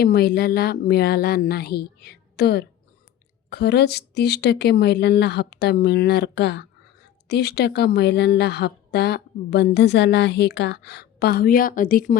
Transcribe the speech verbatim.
महिलाला मिळाला नाही तर खरंच तीस टक्के महिलांना हप्ता मिळणार का? तीस टक्के महिलांना हप्ता बंद झाला आहे का? पाहूया अधिक